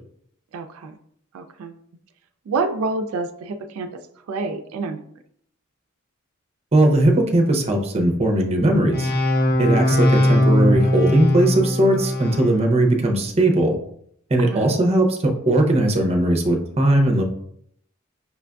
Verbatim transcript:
Okay. Okay. What role does the hippocampus play in our memory? While the hippocampus helps in forming new memories, it acts like a temporary holding place of sorts until the memory becomes stable. And it Ah, also helps to organize our memories with time and